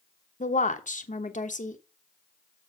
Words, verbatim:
The watch, murmured Darcy.